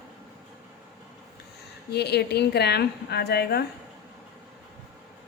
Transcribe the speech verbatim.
ये अठारह ग्राम आ जाएगा।